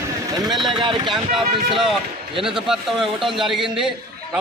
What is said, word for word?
MLA గారి camp ఆఫీసులో వినతి పత్రం ఇవ్వటం జరిగింది.